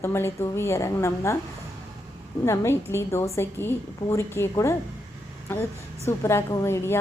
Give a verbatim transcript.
கொத்தமல்லி தூவி இறங்கினோம்னா நம்ம இட்லி தோசைக்கு பூரிக்கு கூட சூப்பராக இருக்கும். இடியா